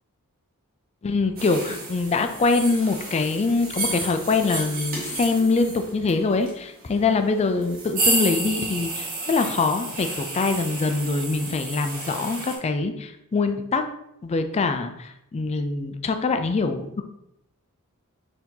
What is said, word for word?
Ừm, kiểu, ừm, đã quen một cái có một cái thói quen là xem liên tục như thế rồi ấy, thành ra là bây giờ tự dưng lấy đi thì rất là khó, phải, kiểu, cai dần dần rồi mình phải làm rõ các cái nguyên tắc với cả, ừm, cho các bạn ấy hiểu.